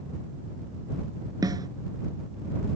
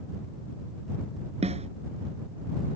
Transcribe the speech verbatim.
(no speech)